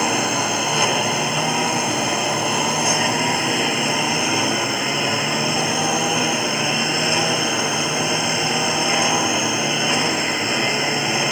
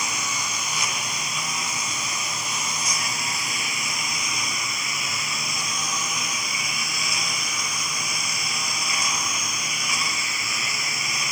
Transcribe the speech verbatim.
(no speech)